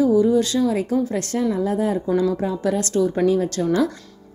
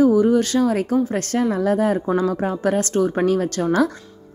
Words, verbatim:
ஒரு வருஷம் வரைக்கும் ஃப்ரெஷ்ஷாக நல்லா தான் இருக்கும் நம்ம ப்ராப்பராக ஸ்டோர் பண்ணி வச்சோம்னா.